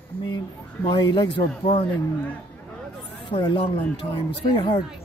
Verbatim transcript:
I mean, my legs were burning for a long, long time. It's very hard